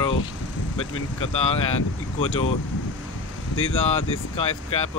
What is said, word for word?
between Qatar and Ecuador. These are the skyscrapers